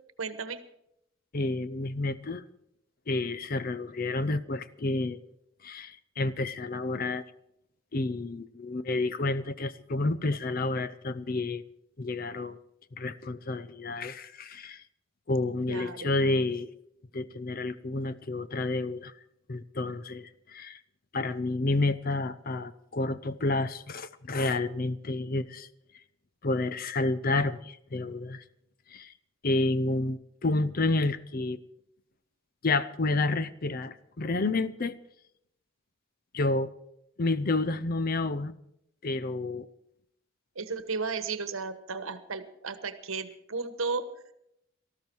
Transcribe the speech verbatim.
Cuéntame. Eh, mis metas eh, se redujeron después que empecé a laborar y me di cuenta que así como empecé a laborar también llegaron responsabilidades con el hecho Claro. de, de tener alguna que otra deuda. Entonces, para mí mi meta a corto plazo realmente es poder saldar mis deudas en un punto en el que ya pueda respirar. Realmente yo, mis deudas no me ahogan, pero Eso te iba a decir, o sea, hasta, hasta, el- hasta qué punto